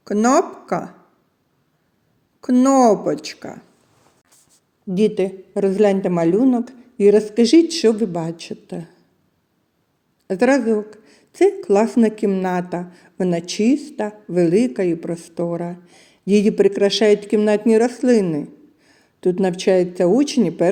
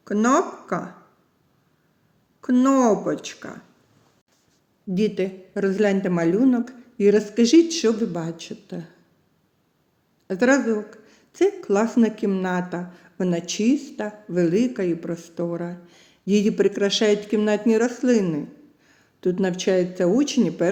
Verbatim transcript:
Кнопка, кнопочка. Діти, розгляньте малюнок і розкажіть, що ви бачите. Зразок. Це класна кімната. Вона чиста, велика і простора. Її прикрашають кімнатні рослини. Тут навчаються учні